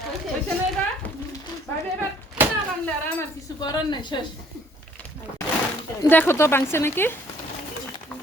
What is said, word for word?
হয়েছে না এটা ভাবি এবার না বাংলা আর আমার কিছু করার নাই শেষ দেখো তো বাংছে নাকি